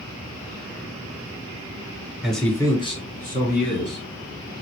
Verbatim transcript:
As he thinks, so he is.